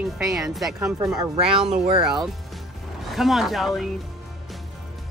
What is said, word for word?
fans that come from around the world. Come on, Jolene.